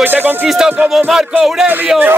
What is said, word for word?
Y te conquisto como Marco Aurelio.